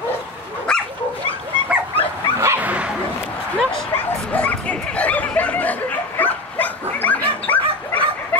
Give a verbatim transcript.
Marche.